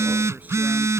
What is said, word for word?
Overstrand.